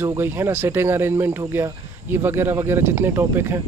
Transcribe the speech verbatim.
हो गई है ना, सेटिंग अरेंजमेंट हो गया, ये वगैरह वगैरह जितने टॉपिक हैं